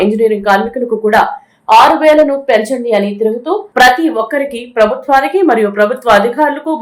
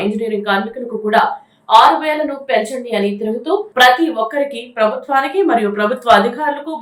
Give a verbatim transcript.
engineering కార్మికులకు కూడా ఆరు వేలను పెంచండి అని తిరుగుతూ ప్రతి ఒక్కరికి ప్రభుత్వానికి మరియు ప్రభుత్వ అధికారులకు